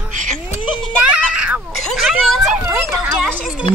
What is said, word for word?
No! Come on, Rainbow Dash is gonna